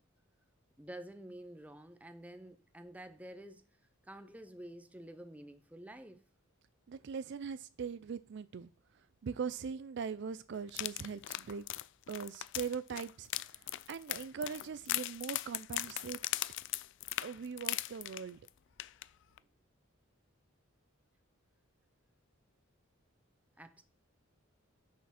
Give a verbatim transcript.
doesn't mean wrong, and then and that there is countless ways to live a meaningful life. That lesson has stayed with me too, because seeing diverse cultures helps break uh, stereotypes and encourages a more compassionate uh, view of the world. Abs-